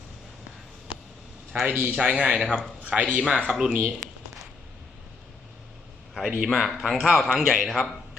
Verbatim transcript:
ใช้ดีใช้ง่ายนะครับขายดีมากครับรุ่นนี้ขายดีมากทั้งข้าวทั้งใหญ่นะครับ